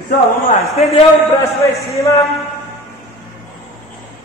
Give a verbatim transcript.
Pessoal, vamos lá. Estendeu, braço lá em cima.